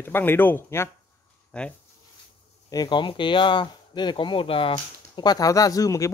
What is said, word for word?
cho bác lấy đồ nhá. Đấy. Đây có một cái đây là có một hôm qua tháo ra dư một cái